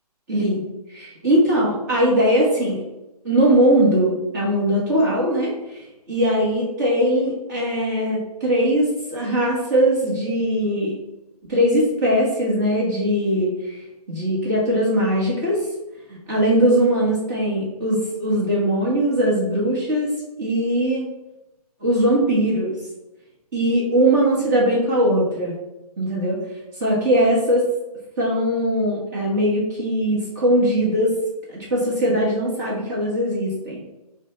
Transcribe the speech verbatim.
Li. Então, a ideia é assim, no mundo, é o mundo atual, né? E aí tem é, três raças de, três espécies, né, de, de criaturas mágicas. Além dos humanos, tem os, os demônios, as bruxas e os vampiros. E uma não se dá bem com a outra, entendeu? Só que essas são é, meio que escondidas, tipo, a sociedade não sabe que elas existem.